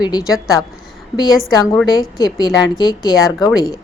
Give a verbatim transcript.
P D Jagtap, B S Gangurde, K P Landge, K R Gawali